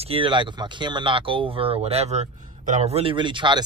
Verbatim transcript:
scared, like if my camera knock over or whatever. But I'm gonna really, really try to